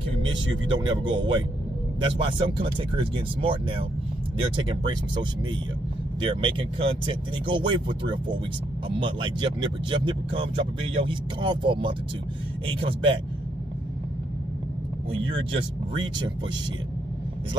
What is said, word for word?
can miss you if you don't never go away. That's why some content creators getting smart now. They're taking breaks from social media. They're making content, then they go away for three or four weeks, a month, like Jeff Nippert. Jeff Nippert comes, drop a video, he's gone for a month or two, and he comes back. When you're just reaching for shit,